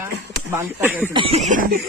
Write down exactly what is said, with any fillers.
Bangsa kasi.